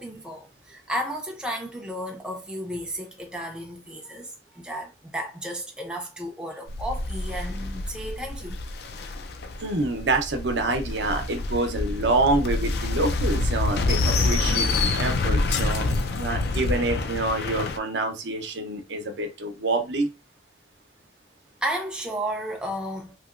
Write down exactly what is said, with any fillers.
For. I'm also trying to learn a few basic Italian phrases that that just enough to order coffee and say thank you. Hmm, that's a good idea. It goes a long way with the locals. Uh, they appreciate the effort, uh, uh, even if you know, your pronunciation is a bit wobbly. I am sure. Um,